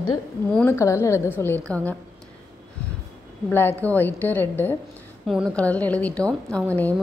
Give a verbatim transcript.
இது மூணு கலரில் எழுத சொல்லியிருக்காங்க. பிளாக்கு, ஒயிட்டு, ரெட்டு மூணு கலரில் எழுதிட்டோம். அவங்க நேம்